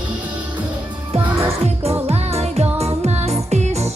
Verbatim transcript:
То наш Миколай до нас пішов.